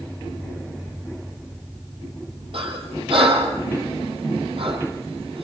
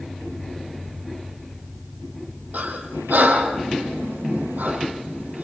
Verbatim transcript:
(no speech)